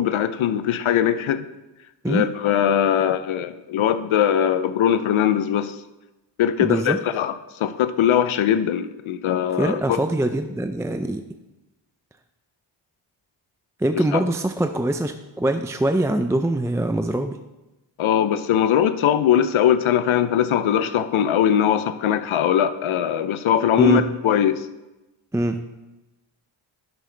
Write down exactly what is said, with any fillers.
بتاعتهم مفيش حاجة نجحت مم. غير آه، الواد آه، برونو فرنانديز بس. غير كده تلاقي بالظبط. الصفقات كلها وحشة جدا. انت فرقة خد- فاضية جدا يعني. مش يمكن برضو عارف. الصفقة الكويسة كوي شوية عندهم هي مزراوي. اه بس مزروع اتصاب ولسه اول سنة، فاهم؟ انت لسه ما تقدرش تحكم قوي ان هو صفقة ناجحة او لا. آه، بس هو في العموم ماشي مم. كويس. مم.